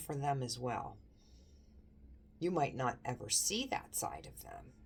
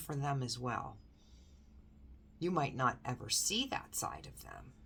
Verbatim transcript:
for them as well. You might not ever see that side of them,